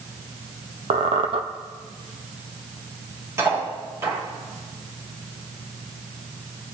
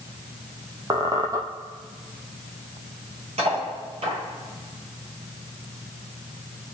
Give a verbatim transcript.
(no speech)